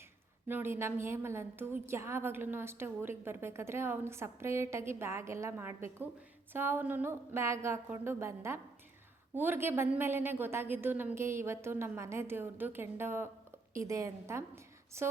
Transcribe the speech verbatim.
ನೋಡಿ ನಮ್ಮ ಹೇಮಲಂತೂ ಯಾವಾಗ್ಲೂ ಅಷ್ಟೇ ಊರಿಗೆ ಬರಬೇಕಾದ್ರೆ ಅವ್ನಿಗೆ ಸಪ್ರೇಟಾಗಿ ಬ್ಯಾಗ್ ಎಲ್ಲ ಮಾಡಬೇಕು. ಸೊ ಅವನು ಬ್ಯಾಗ್ ಹಾಕ್ಕೊಂಡು ಬಂದ. ಊರಿಗೆ ಬಂದ ಮೇಲೇ ಗೊತ್ತಾಗಿದ್ದು ನಮಗೆ ಇವತ್ತು ನಮ್ಮ ಮನೆ ದೇವ್ರದ್ದು ಕೆಂಡ ಇದೆ ಅಂತ. ಸೊ